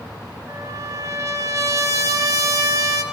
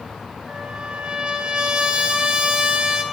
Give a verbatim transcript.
(no speech)